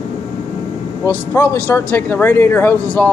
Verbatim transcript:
We'll probably start taking the radiator hoses off